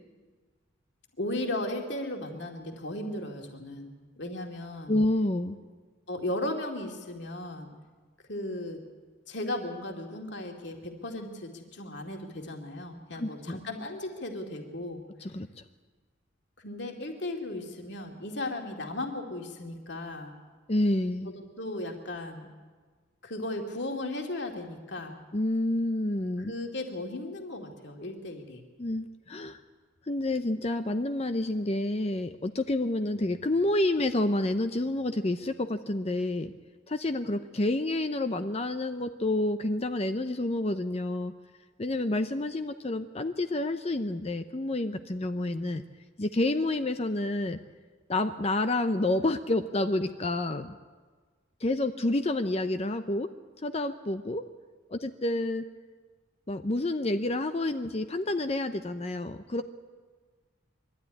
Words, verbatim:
오히려 일 대 일로 만나는 게 더 힘들어요 저는. 왜냐하면 어. 어 여러 명이 있으면 그 제가 뭔가 누군가에게 백 퍼센트 집중 안 해도 되잖아요. 그냥 뭐 그렇죠. 잠깐 딴짓해도 되고. 그렇죠, 그렇죠. 근데 일 대 일로 있으면 이 사람이 나만 보고 있으니까 예. 저도 또 약간 그거에 부응을 해 줘야 되니까 음. 그게 더 힘든 것 같아요 일 대 일이. 음. 근데 진짜 맞는 말이신 게 어떻게 보면은 되게 큰 모임에서만 에너지 소모가 되게 있을 것 같은데 사실은 그렇게 개인, 개인으로 만나는 것도 굉장한 에너지 소모거든요. 왜냐면 말씀하신 것처럼 딴짓을 할 수 있는데 큰 모임 같은 경우에는 이제 개인 모임에서는 나 나랑 너밖에 없다 보니까 계속 둘이서만 이야기를 하고 쳐다보고 어쨌든 막 무슨 얘기를 하고 있는지 판단을 해야 되잖아요. 그렇